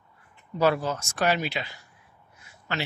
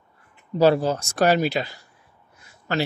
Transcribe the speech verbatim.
বর্গ square metre. মানে